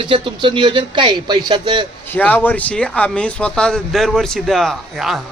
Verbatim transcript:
तुमचं नियोजन काय पैशाचं? ह्या वर्षी आम्ही स्वतः दरवर्षी द